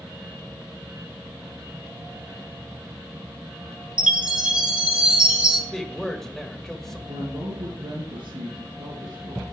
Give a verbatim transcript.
Big words in there. Killed someone.